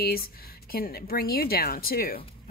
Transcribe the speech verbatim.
These can bring you down too.